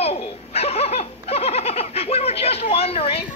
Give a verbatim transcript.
Oh! We were just wondering.